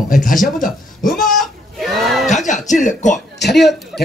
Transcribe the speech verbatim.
네, 다시 한 번 더 음악 가자 질 꼭 차렷.